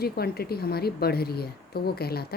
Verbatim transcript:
quantity हमारी बढ़ रही है तो वो कहलाता है